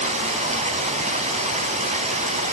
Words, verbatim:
(no speech)